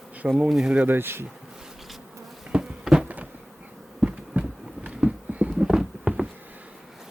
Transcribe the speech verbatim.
Шановні глядачі.